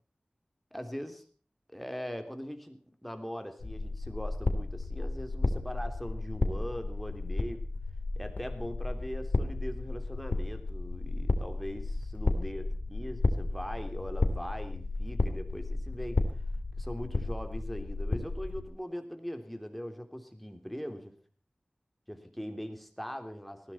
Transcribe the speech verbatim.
Às vezes, é, quando a gente namora, assim, a gente se gosta muito, assim, às vezes uma separação de um ano, um ano e meio, é até bom pra ver a solidez do relacionamento. E talvez se não dê isso, você vai, ou ela vai, fica, e depois você se vê, que são muito jovens ainda. Mas eu tô em outro momento da minha vida, né? Eu já consegui emprego, já, já fiquei bem estável em relação